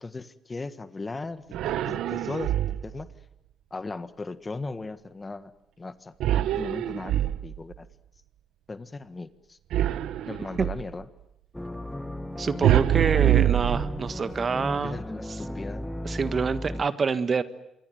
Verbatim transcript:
Entonces, si quieres hablar, si te sientes solo, si te sientes mal, hablamos, pero yo no voy a hacer nada, nada, o sea, en este momento nada contigo, gracias. Podemos ser amigos. Me mando la mierda. Supongo que nada, nos toca Esa es una estúpida. simplemente aprender